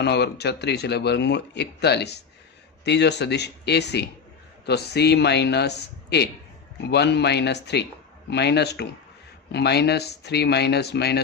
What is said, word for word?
નો વર્ગ છત્રીસ એટલે વર્ગમૂળ એકતાલીસ। ત્રીજો સદિશ એસી તો સી માઇનસ એ one minus three minus two minus three minus minus